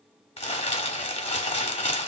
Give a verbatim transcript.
(no speech)